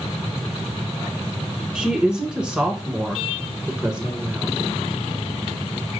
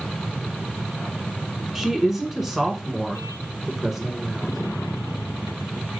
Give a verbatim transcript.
She isn't a sophomore, the president announced.